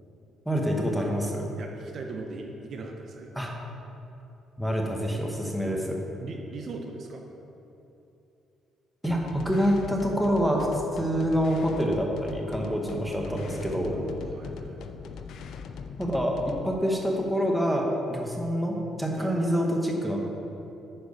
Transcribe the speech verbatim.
マルタ行ったことあります？いや、行きたいと思って行けなかったです。あ、マルタぜひおすすめです。リ、リゾートですか？いや、僕が行ったところは普通のホテルだったり観光地の場所だったんですけど、ただ一泊したところが漁村の若干リゾートチックな